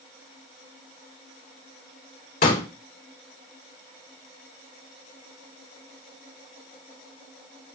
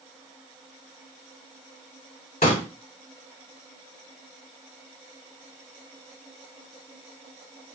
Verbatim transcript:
(no speech)